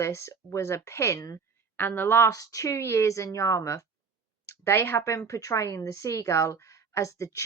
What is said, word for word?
this was a pin, and the last two years in Yarmouth, they have been portraying the seagull as the